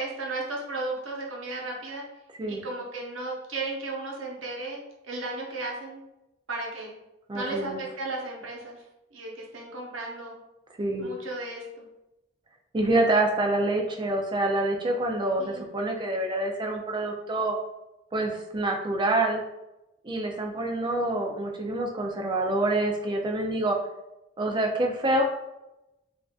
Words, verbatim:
esto, ¿no? Estos productos de comida rápida sí. y como que no quieren que uno se entere el daño que hacen para que no okay. les afecte a las empresas y de que estén comprando sí. mucho de esto. Y fíjate, hasta la leche, o sea, la leche cuando sí. se supone que debería de ser un producto pues natural y le están poniendo muchísimos conservadores, que yo también digo, o sea, qué feo